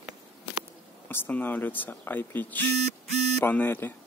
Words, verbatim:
Останавливаются ай пи панели.